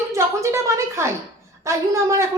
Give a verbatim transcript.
যখন যেটা বানাই খাই, তাই জন্য আমার এখন